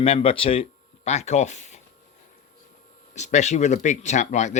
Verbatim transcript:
Remember to back off, especially with a big tap like this.